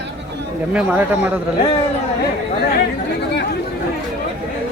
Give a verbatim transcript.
ಎಮ್ಮೆ ಮಾರಾಟ ಮಾಡೋದ್ರಲ್ಲಿ